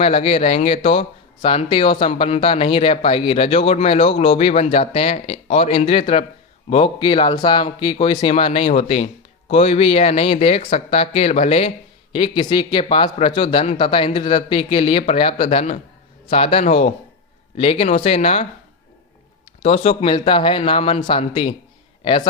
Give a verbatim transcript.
में लगे रहेंगे तो शांति और संपन्नता नहीं रह पाएगी। रजोगुण में लोग लोभी बन जाते हैं और इंद्रिय तरफ भोग की लालसा की कोई सीमा नहीं होती। कोई भी यह नहीं देख सकता कि भले ही किसी के पास प्रचुर धन तथा इंद्रिय तृप्ति के लिए पर्याप्त धन साधन हो, लेकिन उसे न तो सुख मिलता है ना मन शांति। ऐसा